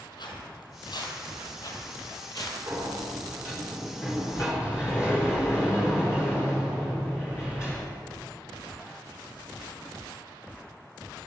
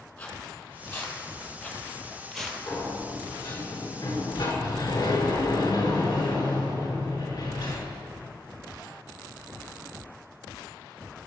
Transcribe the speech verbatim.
(no speech)